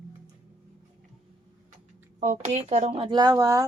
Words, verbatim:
Okay, karong adlaw